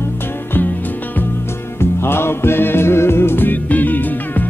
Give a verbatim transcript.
how better we'd be